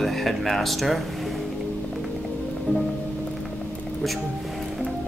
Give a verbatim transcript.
The headmaster. Which one?